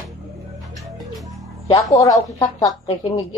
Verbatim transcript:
Siya ako raw sa saksak kasi medyo